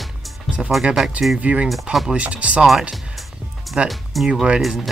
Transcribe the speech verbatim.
So if I go back to viewing the published site, that new word isn't there.